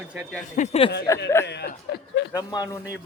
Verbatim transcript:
જમવાનું નહીં